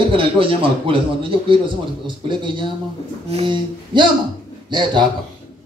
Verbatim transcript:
Nalitoa nyama kula, sema unajua kweli, unasema usipeleke nyama. Eh, nyama leta hapa.